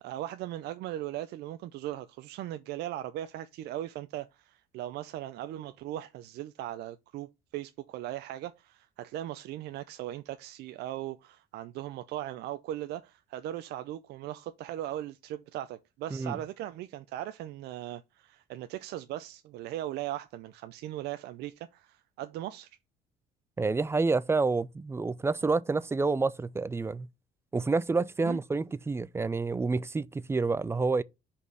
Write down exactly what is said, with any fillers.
آه، واحدة من أجمل الولايات اللي ممكن تزورها، خصوصا إن الجالية العربية فيها كتير قوي. فأنت لو مثلا قبل ما تروح نزلت على جروب فيسبوك ولا أي حاجة، هتلاقي مصريين هناك سواقين تاكسي أو عندهم مطاعم أو كل ده، هيقدروا يساعدوك ويعملوا لك خطة حلوة أوي للتريب بتاعتك. بس على امم. فكرة أمريكا، أنت عارف إن إن تكساس بس، واللي هي ولاية واحدة من خمسين ولاية في أمريكا، قد مصر. يعني دي حقيقة فعلا، وف- وفي نفس الوقت نفس جو مصر تقريبا، وفي نفس الوقت فيها مصريين كتير يعني، ومكسيك كتير بقى اللي هو إيه.